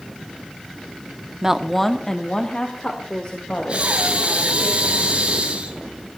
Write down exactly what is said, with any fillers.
Melt one and one half cupfuls of butter.